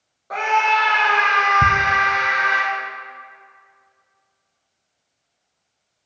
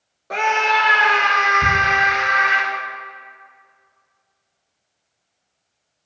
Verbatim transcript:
(no speech)